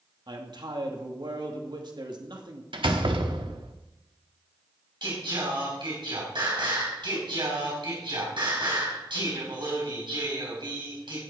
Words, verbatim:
I am tired of a world in which there is nothing. Good job, good job. Good job, good job. Get him a loaded J O B. Good